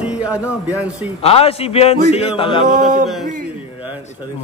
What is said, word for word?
Si ano, Biancy. Ah, si Biancy. Talaga mo na si Biancy. Yan, isa din